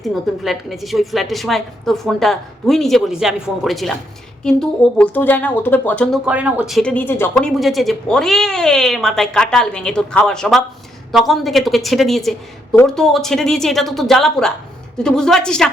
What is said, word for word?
তুই নতুন ফ্ল্যাট কিনেছিস, ওই ফ্ল্যাটের সময় তোর ফোনটা তুই নিজে বলিস যে আমি ফোন করেছিলাম, কিন্তু ও বলতেও যায় না, ও তোকে পছন্দ করে না, ও ছেটে দিয়েছে। যখনই বুঝেছে যে পরে মাথায় কাটাল ভেঙে তোর খাওয়ার স্বভাব, তখন থেকে তোকে ছেটে দিয়েছে। তোর তো ও ছেটে দিয়েছে, এটা তো তোর জ্বালাপোড়া, তুই তো বুঝতে পারছিস না।